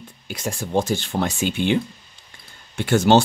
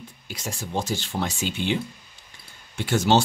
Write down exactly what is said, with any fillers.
excessive wattage for my C P U, because most